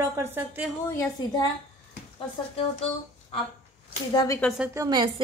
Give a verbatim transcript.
Draw कर सकते हो या सीधा कर सकते हो, तो आप सीधा भी कर सकते हो। मैं ऐसे